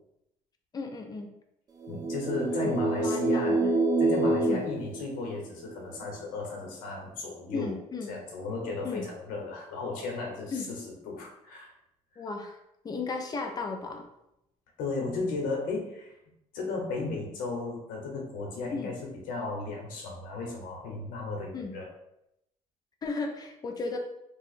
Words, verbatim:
嗯嗯嗯。嗯，就是在马来西亚，在在马来西亚一年最多也只是可能三十二、三十三左右嗯嗯这样子，我们都觉得非嗯常热了。然后我去到那里是嗯。四十度，哇，你应该吓到吧？对，我就觉得，诶，这个北美洲的这个国家应该嗯是比较凉爽的啊为什么会那么的炎嗯。热？我觉得